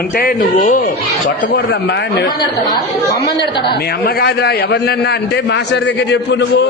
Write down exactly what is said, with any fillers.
అంటే నువ్వు కొట్టకూడదమ్మా. మీ అమ్మ కాదురా, ఎవరినన్నా అంటే మాస్టర్ దగ్గర చెప్పు నువ్వు.